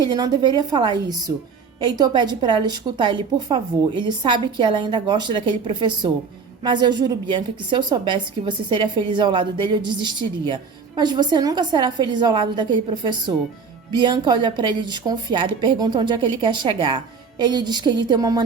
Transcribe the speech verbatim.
Ele não deveria falar isso. Heitor pede para ela escutar ele, por favor. Ele sabe que ela ainda gosta daquele professor. Mas eu juro, Bianca, que se eu soubesse que você seria feliz ao lado dele, eu desistiria. Mas você nunca será feliz ao lado daquele professor. Bianca olha para ele desconfiada e pergunta onde é que ele quer chegar. Ele diz que ele tem uma maneira